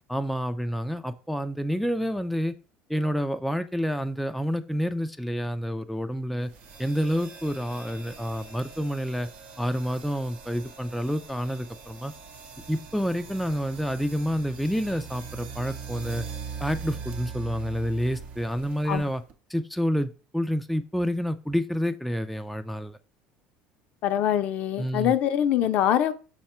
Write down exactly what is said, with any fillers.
ஆமா அப்டின்னாங்க. அப்போ அந்த நிகழ்வே வந்து என்னோட வ வாழ்க்கையில அந்த அவனுக்கு நேர்ந்துச்சு இல்லையா? அந்த ஒரு உடம்புல எந்த அளவுக்கு ஒரு ஆ அ மருத்துவமனையில ஆறு மாதம் இப்ப இது பண்ற அளவுக்கு ஆனதுக்கு அப்புறமா, இப்ப வரைக்கும் நாங்க வந்து அதிகமா அந்த வெளியில சாப்பிடுற பழக்கம், அந்த பேக்டு ஃபுட்ன்னு சொல்லுவாங்கல்ல. அந்த லேஸு அந்த மாதிரியான ஆம். சிப்ஸோ இல்ல கூல் ட்ரிங்க்ஸோ இப்ப வரைக்கும் நான் குடிக்கிறதே கிடையாது என் வாழ்நாள்ல. பரவாயில்லையே! ம். அதாவது நீங்க இந்த ஆறாம்